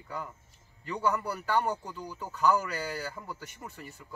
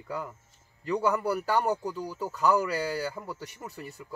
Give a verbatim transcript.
그러니까 요거 한번 따먹고도 또 가을에 한번 또 심을 수는 있을 거.